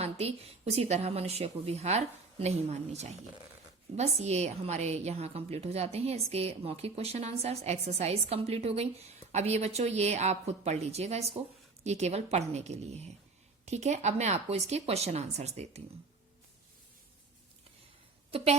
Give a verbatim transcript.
मानती, उसी तरह मनुष्य को भी हार नहीं माननी चाहिए। बस ये हमारे यहाँ कंप्लीट हो जाते हैं इसके मौखिक क्वेश्चन आंसर्स। एक्सरसाइज कंप्लीट हो गई। अब ये बच्चों ये आप खुद पढ़ लीजिएगा, इसको ये केवल पढ़ने के लिए है, ठीक है। अब मैं आपको इसके क्वेश्चन आंसर्स देती हूँ। तो